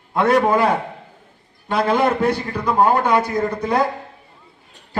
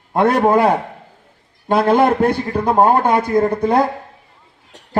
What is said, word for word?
அதே போல நாங்க எல்லாரும் பேசிக்கிட்டு இருந்தோம் மாவட்ட ஆட்சியர் இடத்துல